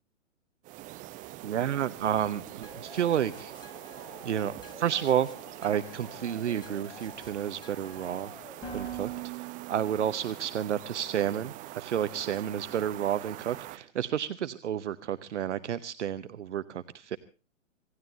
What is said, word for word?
Yeah, um, I feel like, you know, first of all, I completely agree with you. Tuna is better raw than cooked. I would also extend that to salmon. I feel like salmon is better raw than cooked, especially if it's overcooked, man. I can't stand overcooked fish.